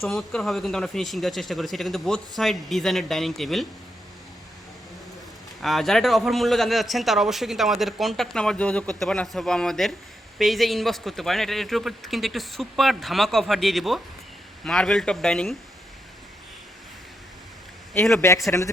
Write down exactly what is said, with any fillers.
চমৎকারভাবে কিন্তু আমরা ফিনিশিং দেওয়ার চেষ্টা করেছি। এটা কিন্তু বোথ সাইড ডিজাইনের ডাইনিং টেবিল। যারা এটার অফার মূল্য জানতে যাচ্ছেন তারা অবশ্যই কিন্তু আমাদের কন্ট্যাক্ট নাম্বার যোগাযোগ করতে পারেন অথবা আমাদের পেজে ইনবক্স করতে পারেন। এটা এটার উপর কিন্তু একটু সুপার ধামাকা অফার দিয়ে দিব, মার্বেল টপ ডাইনিং। এই হলো ব্যাক সাইড।